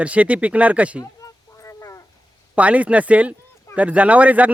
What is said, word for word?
तर शेती पिकणार कशी? पाणीच नसेल तर जनावरे जगणार